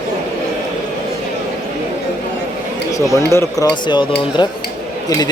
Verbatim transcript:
so Bandur cross ಯಾವುದು ಅಂದರೆ ಇಲ್ಲಿ